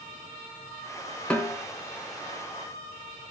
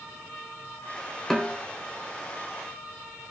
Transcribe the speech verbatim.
(no speech)